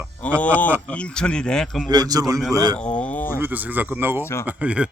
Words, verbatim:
어, 인천이래. 그럼 예, 인천 울미도에. 울미도 생산 끝나고. 자, 예.